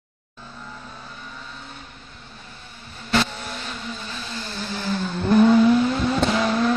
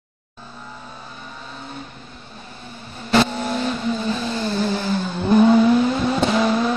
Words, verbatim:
(no speech)